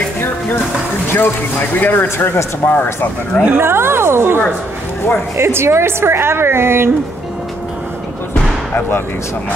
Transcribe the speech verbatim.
You're, you're, you're joking. Like, we gotta return this tomorrow or something, right? No! It's yours. It's yours forever. I love you so much.